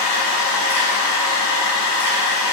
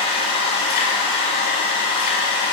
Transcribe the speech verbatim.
(no speech)